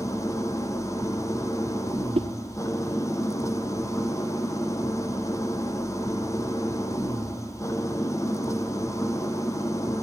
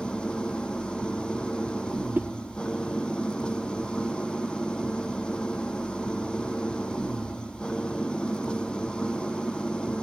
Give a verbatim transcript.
(no speech)